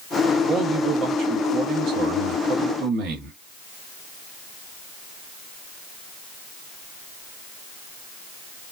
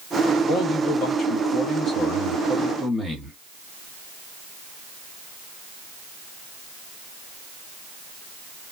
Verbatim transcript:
All LegalVox recordings are in the public domain.